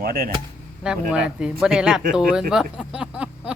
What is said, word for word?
หัวได้เนี่ยลาบหัวสิบ่ได้ลาบตัวบ่